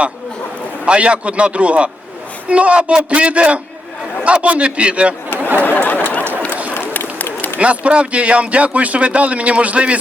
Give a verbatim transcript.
А як одна друга? Ну, або піде, або не піде. Насправді, я вам дякую, що ви дали мені можливість